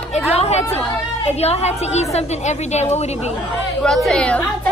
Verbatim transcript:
If y'all had to, if y'all had to eat something every day, what would it be? Rotel.